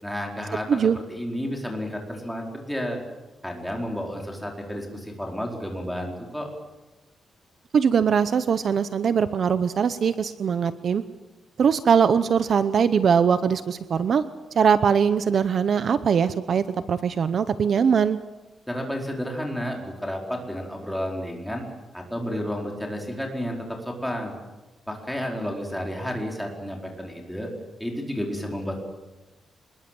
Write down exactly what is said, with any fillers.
Nah, kehangatan Setuju. seperti ini bisa meningkatkan semangat kerja. Kadang membawa unsur santai ke diskusi formal juga membantu kok. Aku juga merasa suasana santai berpengaruh besar sih ke semangat tim. Terus kalau unsur santai dibawa ke diskusi formal, cara paling sederhana apa ya supaya tetap profesional tapi nyaman? Cara paling sederhana, buka rapat dengan obrolan ringan atau beri ruang bercanda singkat nih yang tetap sopan. Pakai analogi sehari-hari saat menyampaikan ide, itu juga bisa membuat